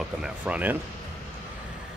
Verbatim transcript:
Look on that front end.